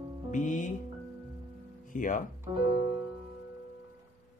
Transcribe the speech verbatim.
B here,